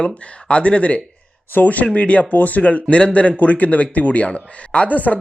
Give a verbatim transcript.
അതിനെതിരെ social media പോസ്റ്റുകൾ നിരന്തരം കുറിക്കുന്ന വ്യക്തി കൂടിയാണ്. അത്